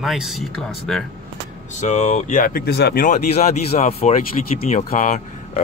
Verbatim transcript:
Nice C-Class there. So yeah, I picked this up. You know what these are? These are for actually keeping your car